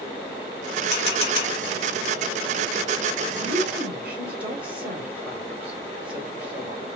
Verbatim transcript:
"Hallucinations don't sound right," said Priscilla.